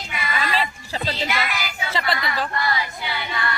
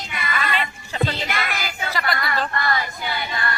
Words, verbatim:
आम्ही शपथ दिल शपथ दिल